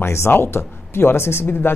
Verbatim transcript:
mais alta, pior a sensibilidade